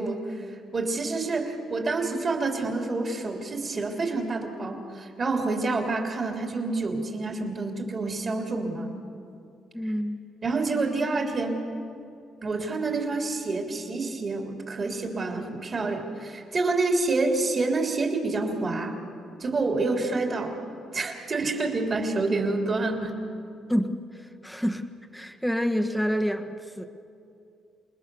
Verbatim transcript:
我我其实是我当时撞到墙的时候，我手是起了非常大的包，然后回家我爸看了，他就用酒精啊什么的就给我消肿了。嗯然后结果第二天，我穿的那双鞋皮鞋我可喜欢了，很漂亮。结果那个鞋鞋呢鞋底比较滑，结果我又摔倒，就彻底把手给弄断了。原来你摔了两次。